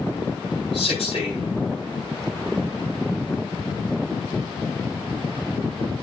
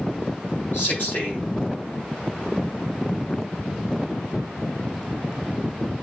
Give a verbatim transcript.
sixteen,